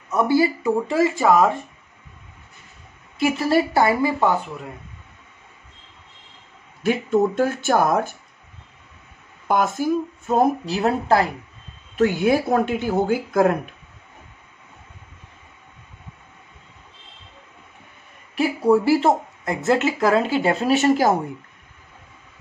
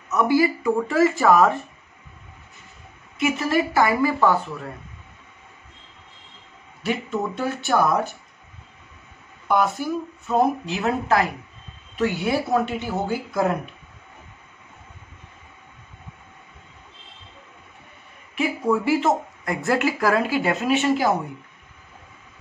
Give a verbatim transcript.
अब ये total charge कितने टाइम में पास हो रहे हैं, the total charge passing from given time, तो ये क्वांटिटी हो गई करंट। कि कोई भी तो एग्जैक्टली करंट की डेफिनेशन क्या हुई,